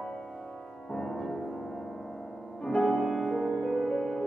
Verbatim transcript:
(no speech)